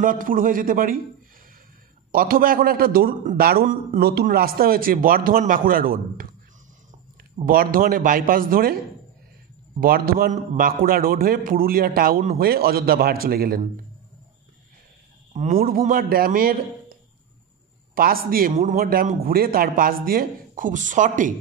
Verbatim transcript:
রঘুনাথপুর হয়ে যেতে পারি, অথবা এখন একটা দারুণ নতুন রাস্তা হয়েছে বর্ধমান বাঁকুড়া রোড। বর্ধমানে বাইপাস ধরে বর্ধমান বাঁকুড়া রোড হয়ে পুরুলিয়া টাউন হয়ে অযোধ্যা পাহাড় চলে গেলেন। মুড়মুড়া ড্যামের পাশ দিয়ে মুড়মুড়া ড্যাম ঘুরে তার পাশ দিয়ে খুব শর্টে